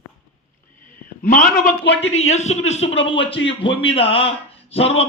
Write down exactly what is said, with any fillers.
మానవ కోటిని యేసుక్రీస్తు ప్రభువు వచ్చి భూమి మీద సర్వ